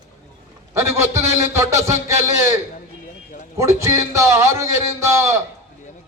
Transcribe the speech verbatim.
ನನಗೆ ಗೊತ್ತಿದೆ ಇಲ್ಲಿ ದೊಡ್ಡ ಸಂಖ್ಯೆಯಲ್ಲಿ ಕುಡ್ಚಿಯಿಂದ, ಹಾರುಗೆರೆಯಿಂದ